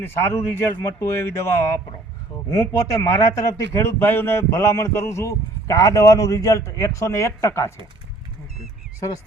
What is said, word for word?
સારું રિઝલ્ટ મળતું હોય એવી દવા વાપરો. હું પોતે મારા તરફથી ખેડૂત ભાઈઓને ભલામણ કરું છું કે આ દવાનું રિઝલ્ટ એકસો ને એક ટકા છે. સરસ.